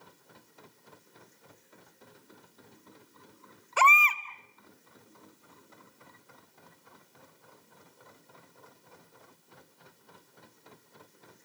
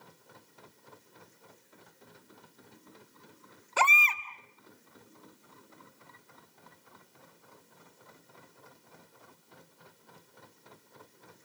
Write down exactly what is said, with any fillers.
(no speech)